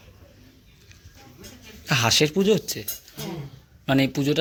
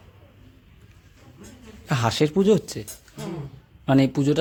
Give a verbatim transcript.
হাঁসের পুজো হচ্ছে, মানে পুজোটা